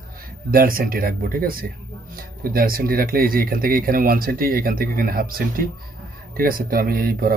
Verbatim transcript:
দেড় সেন্টি রাখবো, ঠিক আছে। তো দেড় সেন্টি রাখলে এই যে এখান থেকে এখানে ওয়ান সেন্টি, এখান থেকে এখানে হাফ সেন্টি, ঠিক আছে। তো আমি এই বরাবর